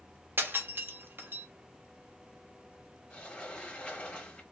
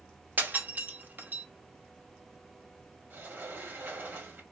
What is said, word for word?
(no speech)